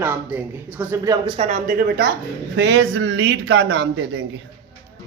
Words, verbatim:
नाम देंगे। इसको सिंपली हम किसका नाम देंगे बेटा, फेज लीड का नाम दे देंगे।